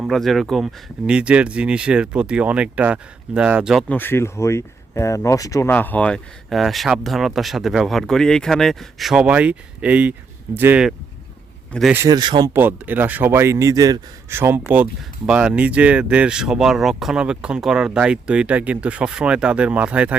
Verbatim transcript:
আমরা যেরকম নিজের জিনিসের প্রতি অনেকটা যত্নশীল হই, নষ্ট না হয়, সাবধানতার সাথে ব্যবহার করি, এইখানে সবাই এই যে দেশের সম্পদ, এরা সবাই নিজের সম্পদ বা নিজেদের সবার রক্ষণাবেক্ষণ করার দায়িত্ব, এটা কিন্তু সবসময় তাদের মাথায় থাকে।